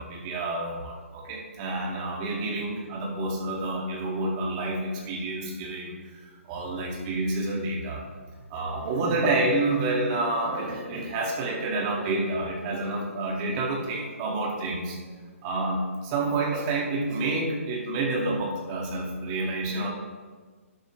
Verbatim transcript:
maybe uh, okay, and uh, we are giving other person or the robot a life experience, giving all the experiences and data. Uh, over the time, when uh, it, it has collected enough data, it has enough uh, data to think about things. Uh, some point of time, it may it may develop a self realization